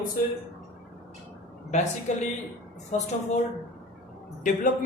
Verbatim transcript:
So basically, first of all, development